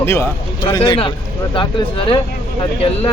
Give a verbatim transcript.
ನೀವಾ ದಾಖಲಿಸಿದ್ದಾರೆ ಅದಕ್ಕೆಲ್ಲ